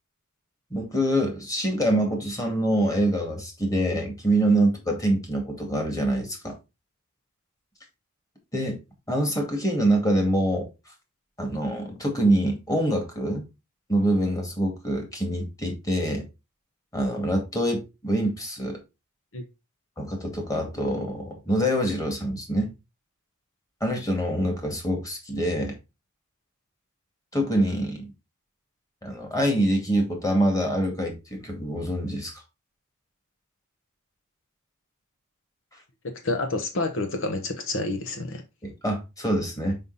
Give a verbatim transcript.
僕、新海誠さんの映画が好きで、君の名とか天気のことがあるじゃないですか。で、あの作品の中でも、あの、特に音楽の部分がすごく気に入っていて、あの、ラッドウィンプスうんの方とか、あと、野田洋次郎さんですね。あの人の音楽がすごく好きで、特に、あの、愛にできることはまだあるかいっていう曲ご存知ですか？めちゃくちゃ、あとスパークルとかめちゃくちゃいいですよね。えあ、そうですね。